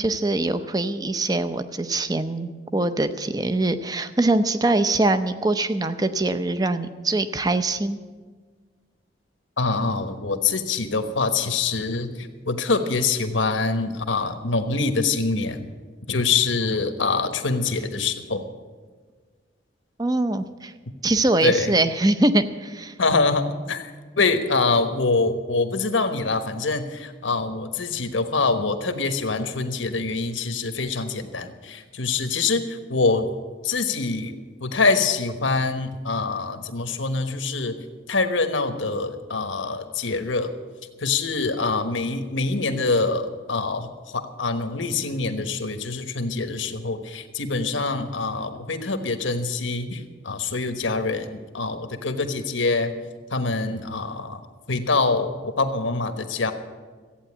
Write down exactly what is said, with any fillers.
就是有回忆一些我之前过的节日。我想知道一下，你过去哪个节日让你最开心？啊啊，我自己的话，其实我特别喜欢啊农历的新年，就是啊春节的时候。哦，其实我也是对，诶。哈哈哈，为啊、呃我我不知道你啦，反正啊、呃我自己的话，我特别喜欢春节的原因其实非常简单，就是其实我自己不太喜欢啊、呃怎么说呢，就是太热闹的呃节日，可是啊、呃每一每一年的呃华啊农历新年的时候，也就是春节的时候，基本上啊、我会特别珍惜啊、所有家人啊、我的哥哥姐姐他们啊、回到我爸爸妈妈的家。